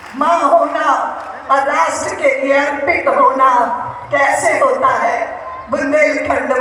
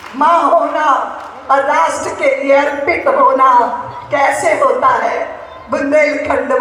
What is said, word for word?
माँ होना और राष्ट्र के लिए अर्पित होना कैसे होता है बुंदेलखंड